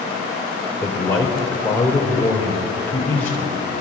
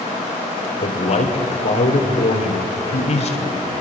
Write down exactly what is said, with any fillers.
But the light cloud of glory from eastward